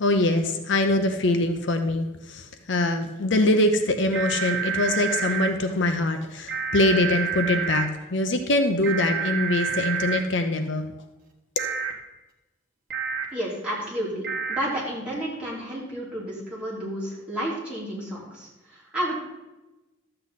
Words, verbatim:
Oh, yes, I know the feeling for me. Uh, the lyrics, the emotion, it was like someone took my heart, played it, and put it back. Music can do that in ways the internet can never. Yes, absolutely. But the internet can help you to discover those life changing songs. I would